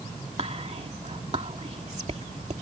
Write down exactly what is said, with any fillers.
I will always be with you.